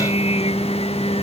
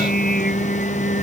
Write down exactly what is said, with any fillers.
(no speech)